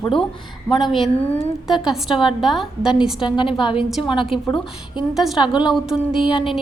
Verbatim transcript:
ఇప్పుడు మనం ఎంత కష్టపడ్డా దాన్ని ఇష్టంగానే భావించి మనకి ఇప్పుడు ఇంత స్ట్రగుల్ అవుతుంది అని